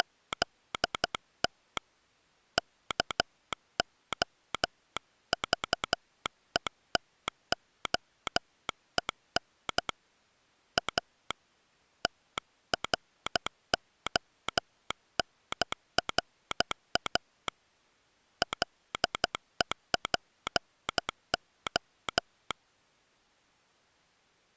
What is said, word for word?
(no speech)